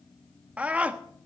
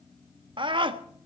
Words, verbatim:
Ah!